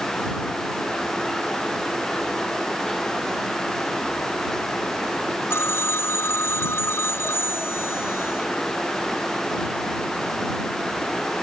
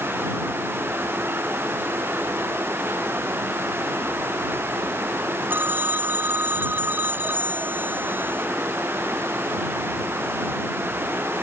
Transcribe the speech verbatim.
(no speech)